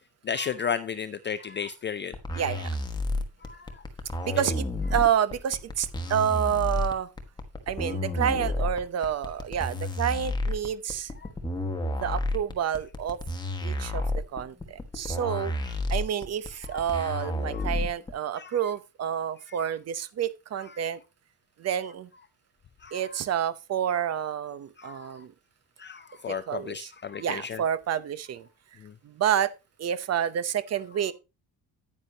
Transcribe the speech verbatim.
That should run within the thirty days period. Yeah, yeah. Because it Oh. uh because it's uh I mean the client or the yeah the client needs the approval of each of the content. So I mean if uh my client uh, approve uh for this week content, then it's uh for um um what do you For call this? publish Yeah, publication. for publishing. Mhm. But if uh, the second week